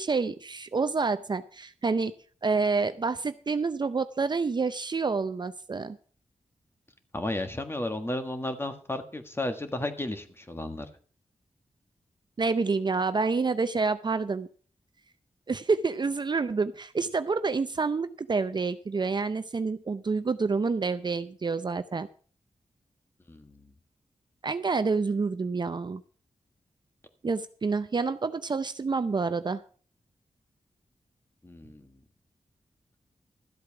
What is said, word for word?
şey o zaten. Hani e, bahsettiğimiz robotların yaşıyor olması. Ama yaşamıyorlar. Onların onlardan farkı yok. Sadece daha gelişmiş olanları. Ne bileyim ya, ben yine de şey yapardım. Üzülürdüm. İşte burada insanlık devreye giriyor. Yani senin o duygu durumun devreye gidiyor zaten. Hmm. Ben gene de üzülürdüm ya. Yazık, günah. Yanımda da çalıştırmam bu arada. Hmm.